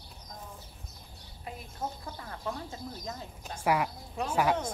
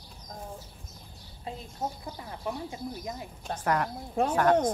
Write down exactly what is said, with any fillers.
ไอ้เขาเขาตากประมาณจากมือย่ายสาม